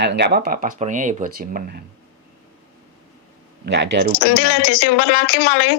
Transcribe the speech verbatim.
nggak apa-apa, paspornya ya buat simpenan, nggak ada rugi. Nanti lah disimpan lagi malah